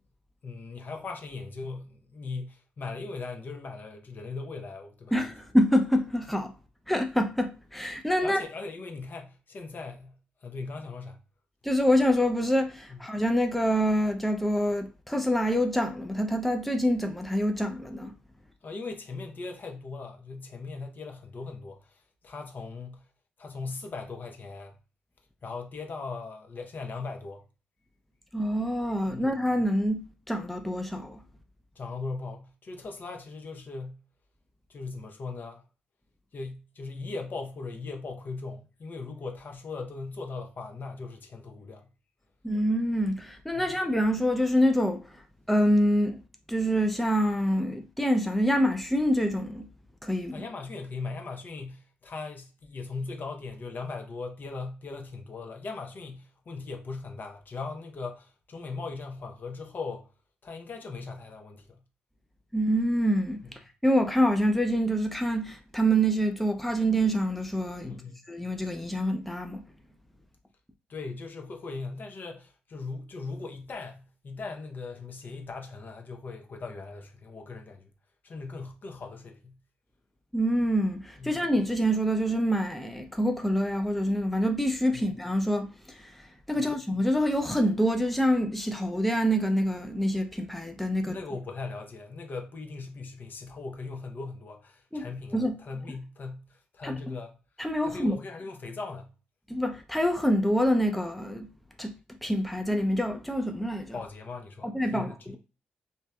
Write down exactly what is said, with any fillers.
嗯，你还要花时间研究，你买了英伟达，你就是买了人类的未来，对吧？好，那那而且而且因为你看现在，呃，对，你刚刚想说啥？就是我想说，不是好像那个叫做特斯拉又涨了吗？它它它最近怎么它又涨了呢？呃，因为前面跌的太多了，就前面它跌了很多很多，它从它从四百多块钱，然后跌到两现在两百多，哦，那它能涨到多少啊？涨了多少不好？就是特斯拉其实就是就是怎么说呢？也就是一夜暴富或者一夜暴亏中，因为如果他说的都能做到的话，那就是前途无量。嗯，那那像比方说就是那种，嗯，就是像电商，就亚马逊这种可以啊，亚马逊也可以买，亚马逊它也从最高点就两百多跌了跌了挺多的了。亚马逊问题也不是很大，只要那个中美贸易战缓和之后，它应该就没啥太大问题了。嗯，因为我看好像最近就是看他们那些做跨境电商的说，就嗯，是因为这个影响很大嘛。对，就是会会影响，但是就如就如果一旦一旦那个什么协议达成了，它就会回到原来的水平，我个人感觉，甚至更更好的水平。嗯，就像你之前说的，就是买可口可乐呀，或者是那种反正必需品，比方说那个叫什么，就是有很多，就是像洗头的呀，那个那个那些品牌的那个，那个我不太了解，那个不一定是必需品，洗头我可以用很多很多产品啊，不是它的必它它的这个他们有它可以我很可以还可以用肥皂呢，不，它有很多的那个这品牌在里面叫叫什么来着？保洁吗？你哦，说 对，宝洁，P and G